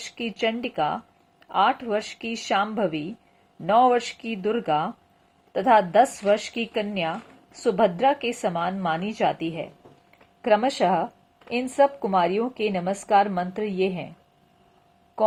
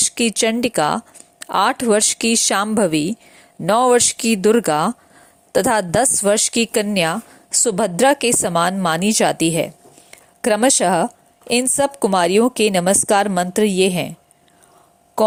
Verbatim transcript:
की चंडिका, आठ वर्ष की शांभवी, नौ वर्ष की दुर्गा तथा दस वर्ष की कन्या सुभद्रा के समान मानी जाती है। क्रमशः इन सब कुमारियों के नमस्कार मंत्र ये हैं।